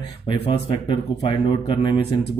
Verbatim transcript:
भाई first factor को find out करने में सेंसिबल